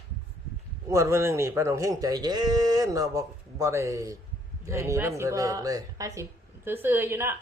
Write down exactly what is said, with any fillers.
งวดวันนึงนี่ป้าดองเฮงใจเย็นเนาะบ่บ่ได้ไอ้นี่นำเด็กเลยป้าสิซื่อๆอยู่เนาะ